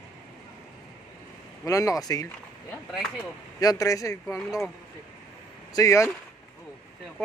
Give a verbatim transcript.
Wala naka-sale. Yan, trese oh. Yan, trese. Kuha mo na ako. Sa'yo yan? Oo, sa'yo.